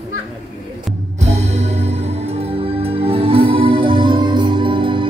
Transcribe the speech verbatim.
(no speech)